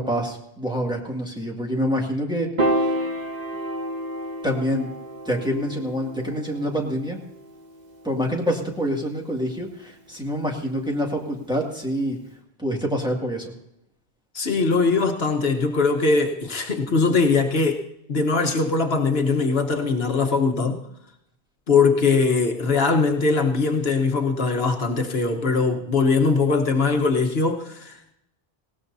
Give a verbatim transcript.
papás vos habrás conocido? Porque me imagino que también, ya que mencionó, ya que mencionó la pandemia, por más que no pasaste por eso en el colegio, sí me imagino que en la facultad sí pudiste pasar por eso. Sí, lo viví bastante. Yo creo que incluso te diría que de no haber sido por la pandemia yo no iba a terminar la facultad porque realmente el ambiente de mi facultad era bastante feo. Pero volviendo un poco al tema del colegio,